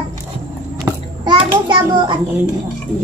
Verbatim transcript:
Shabu-shabu.